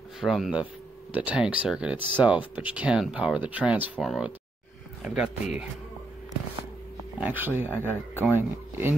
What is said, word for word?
from the the tank circuit itself, but you can power the transformer with. I've got the. Actually, I got it going in.